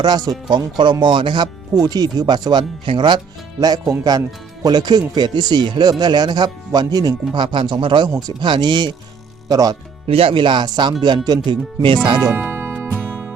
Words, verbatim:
ล่าสุดของครม.นะครับผู้ที่ถือบัตรสวัสดิแห่งรัฐและโครงการคนละครึ่งเฟสที่สี่เริ่มได้แล้วนะครับวันที่หนึ่งกุมภาพันธ์สองพันห้าร้อยหกสิบห้านี้ตลอดระยะเวลาสามเดือนจนถึงเมษายน